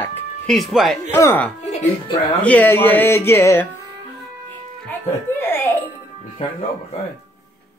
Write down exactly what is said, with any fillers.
He's white. Uh. He's brown. Yeah, he's yeah, yeah. I can do it. You turn it over. Go ahead.